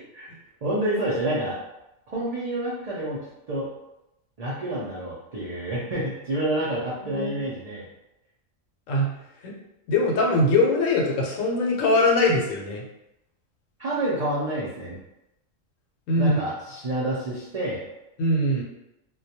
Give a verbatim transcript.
本当にそうでした。なんか、コンビニの中でもきっと楽なんだろうっていう自分の中の勝手なイメージで。あ、でも多分業務内容とかそんなに変わらないですよね。多分変わんないですね。なんうん。か品出しして、うんうん。